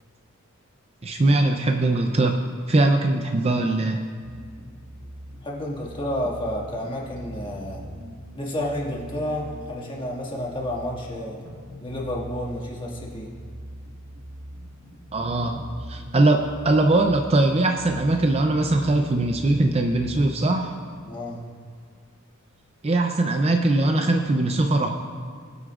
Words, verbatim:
اشمعنى بتحب انجلترا؟ في اماكن بتحبها ولا ايه؟ بحب انجلترا ف- كأماكن آه، نفسي اروح انجلترا علشان مثلا اتابع ماتش آه، لليفربول مانشستر سيتي. اه. الا الا بقول لك، طيب ايه احسن اماكن لو انا مثلا خارج في بني سويف؟ انت من بني سويف صح؟ اه. ايه احسن اماكن لو انا خارج في بني سويف اروح؟